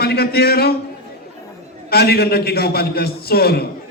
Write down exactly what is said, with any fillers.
पालिका तेह्र, कालीगण्डकी गाउँपालिका सोह्र।